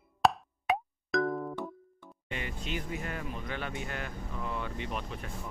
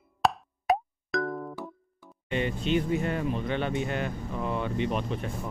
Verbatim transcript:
चीज़ भी है, मोज़रेला भी है और भी बहुत कुछ है।